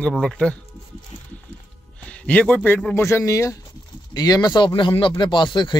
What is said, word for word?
Product है। ये कोई पेड प्रमोशन नहीं है, ये मैं सब अपने हमने अपने पास से